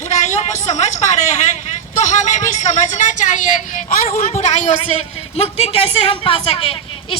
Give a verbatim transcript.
बुराइयों को समझ पा रहे हैं तो हमें भी समझना चाहिए और उन बुराइयों से मुक्ति कैसे हम पा सके